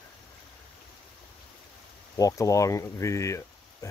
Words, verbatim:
walked along the